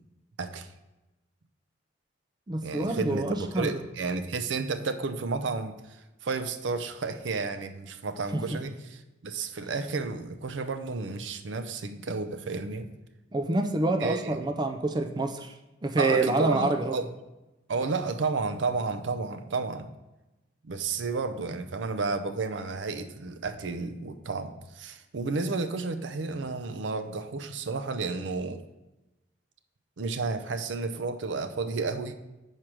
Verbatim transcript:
اكل. بس يعني خدمة برضه أبو طارق، أشهر. يعني تحس انت بتاكل في مطعم فايف ستار شوية يعني، مش في مطعم كشري. بس في الاخر الكشري برضه مش بنفس الجودة، فاهمني؟ وفي نفس الوقت أشهر يعني مطعم كشري في مصر، اه في اكيد العالم طبعا. العربي أهو. او أو لا طبعا طبعا طبعا طبعا. بس برضه يعني فاهم، انا بقى بقيم على هيئة الاكل والطعم. وبالنسبة للكشري التحرير انا ما رجحوش الصراحة، لانه مش عارف، حاسس ان الفروع تبقى فاضية قوي.